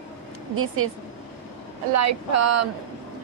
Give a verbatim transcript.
This is like um,